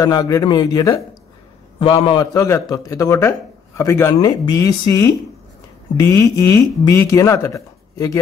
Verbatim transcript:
අග්‍රයට මේ විදිහට වාමාවර්තව ගත්තොත් එතකොට අපි ගන්නේ B C D E B කියන අතට. ඒ